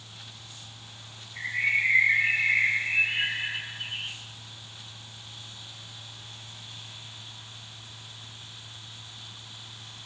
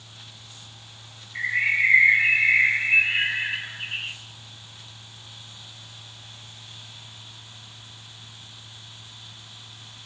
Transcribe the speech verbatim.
(no speech)